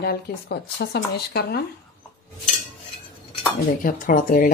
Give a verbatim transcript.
डाल के इसको अच्छा सा मैश करना। ये देखिए अब थोड़ा तेल